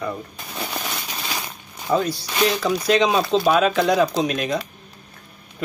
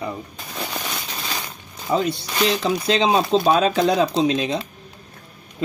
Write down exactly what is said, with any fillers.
और और इसके कम से कम आपको बारह कलर आपको मिलेगा।